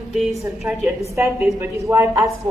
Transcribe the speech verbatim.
this and try to understand this, but his wife asked for